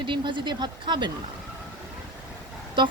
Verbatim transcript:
ডিম ভাজি দিয়ে ভাত খাবেন না।